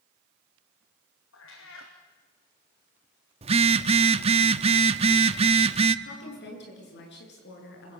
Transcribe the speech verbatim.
How can send Turkey's lordship's order of